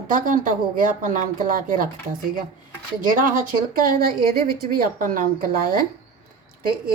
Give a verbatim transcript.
ਅੱਧਾ ਘੰਟਾ ਹੋ ਗਿਆ ਆਪਾਂ ਨਮਕ ਲਾ ਕੇ ਰੱਖਤਾ ਸੀਗਾ। ਤੇ ਜਿਹੜਾ ਆਹ ਛਿਲਕਾ ਇਹਦਾ ਇਹਦੇ ਵਿੱਚ ਵੀ ਆਪਾਂ ਨਮਕ ਲਾਇਆ ਤੇ